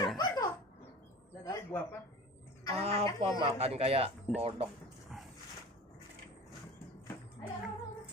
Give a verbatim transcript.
Apa makan kayak kodok?